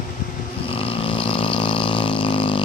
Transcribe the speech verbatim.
(no speech)